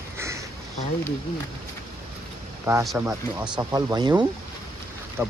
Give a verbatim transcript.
पासामा आफ्नो असफल भयौँ।